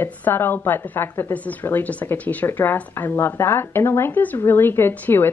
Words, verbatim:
It's subtle, but the fact that this is really just like a t-shirt dress, I love that. And the length is really good too. It's